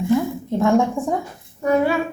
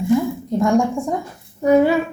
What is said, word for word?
হ্যাঁ কি ভালো লাগতেছে না?